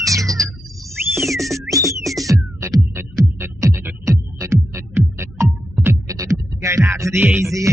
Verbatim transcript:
Going out to the easy